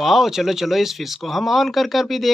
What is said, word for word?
wow, चलो चलो इस फिश को हम ऑन कर कर भी देख